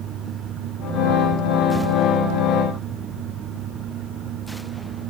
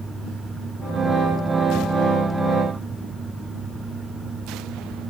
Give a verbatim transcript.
(no speech)